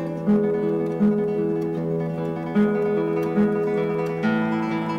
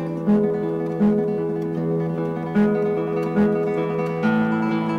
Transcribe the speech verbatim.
(no speech)